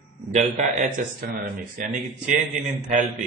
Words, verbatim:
delta H Steiner mix यानी कि change in enthalpy